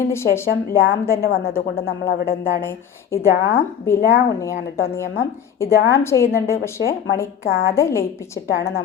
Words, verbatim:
ഇതിന് ശേഷം ലാം തന്നെ വന്നതുകൊണ്ട് നമ്മൾ അവിടെ എന്താണ് ഇദ്ഗാം ബിലാ ഗുന്നയാണ് കേട്ടോ നിയമം. ഇദ്ഗാം ചെയ്യുന്നുണ്ട്, പക്ഷേ മണിക്കാതെ ലയിപ്പിച്ചിട്ടാണ് നമ്മൾ